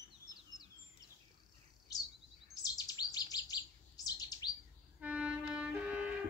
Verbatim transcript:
(no speech)